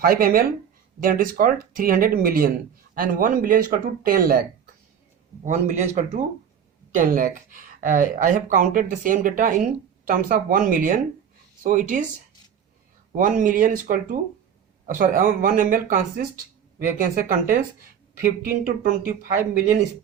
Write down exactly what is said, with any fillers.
five milliliters, then it is called three hundred million, and one million is equal to ten lakh. one million is equal to ten lakh. uh, I have counted the same data in terms of one million, so it is one million is equal to uh, sorry uh, one milliliter consists, we can say contains fifteen to twenty-five million